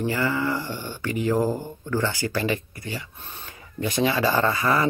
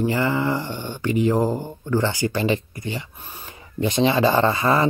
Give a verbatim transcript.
uh, video durasi pendek gitu ya. Biasanya ada arahan